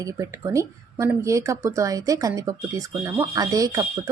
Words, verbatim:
పెట్టుకొని మనం ఏ కప్పుతో అయితే కందిపప్పు తీసుకున్నామో అదే కప్పుతో